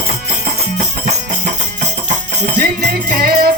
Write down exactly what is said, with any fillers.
जिनके